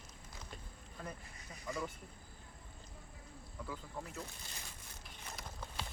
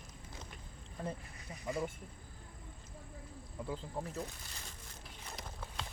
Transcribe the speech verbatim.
아니, 그냥 마더로스. 마더로스는 껌이죠.